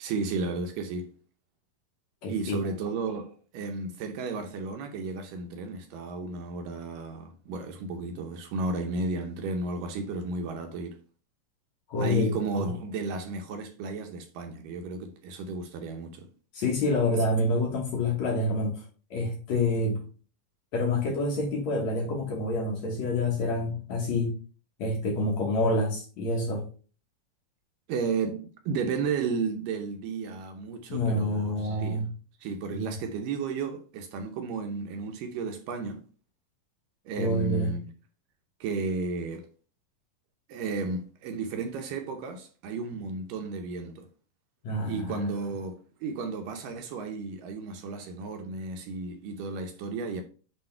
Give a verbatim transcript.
Sí, sí, la verdad es que sí. Y Y, sobre todo em, cerca de Barcelona, que llegas en tren, está a una hora, bueno, es un poquito, es una hora y media en tren o algo así, pero es muy barato ir. Hay Joder, como no. de las mejores playas de España, que yo creo que eso te gustaría mucho. Sí, sí, la verdad, a mí me gustan full las playas, hermano. Este, pero más que todo ese tipo de playas como que movidas, no sé si allá serán así, este, como con olas y eso. Eh, depende del, del día mucho, pero sí, No, sí, porque las que te digo yo están como en, en un sitio de España joder, em, que em, en diferentes épocas hay un montón de viento. Y ah, cuando, y cuando pasa eso hay, hay unas olas enormes y, y toda la historia.